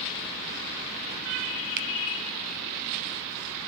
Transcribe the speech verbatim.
(no speech)